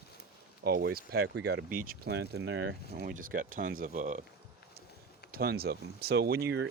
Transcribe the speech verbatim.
always packed. We got a beach plant in there, and we just got tons of uh tons of them. So when you're